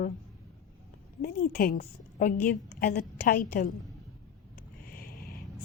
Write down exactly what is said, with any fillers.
many things or give as a title.